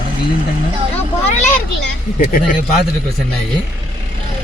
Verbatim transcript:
பார்த்துட்டு சென்னை